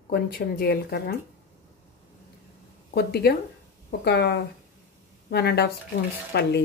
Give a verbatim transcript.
కొంచెం జీలకర్ర, కొద్దిగా ఒక వన్ అండ్ హాఫ్ స్పూన్స్ పల్లీలు,